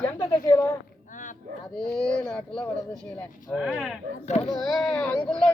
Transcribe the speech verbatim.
எந்த திசையில? அதே நாட்டுல வட திசையில. அங்குள்ள